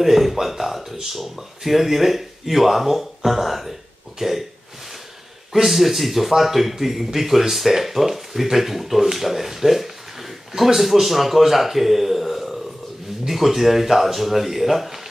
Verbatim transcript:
e quant'altro, insomma, fino a dire io amo amare, ok? Questo esercizio fatto in, in piccoli step, ripetuto logicamente, come se fosse una cosa che, di quotidianità giornaliera,